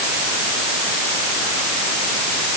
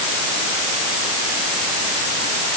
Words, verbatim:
(no speech)